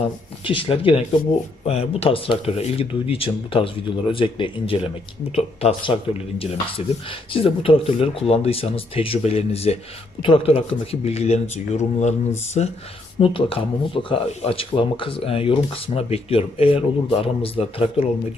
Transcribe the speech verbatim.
Kişiler genellikle bu bu tarz traktörlere ilgi duyduğu için bu tarz videoları özellikle incelemek, bu tarz traktörleri incelemek istedim. Siz de bu traktörleri kullandıysanız tecrübelerinizi, bu traktör hakkındaki bilgilerinizi, yorumlarınızı mutlaka mutlaka açıklama yorum kısmına bekliyorum. Eğer olur da aramızda traktör olmayı